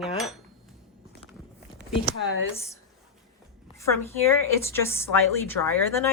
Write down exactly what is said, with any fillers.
that because from here it's just slightly drier than I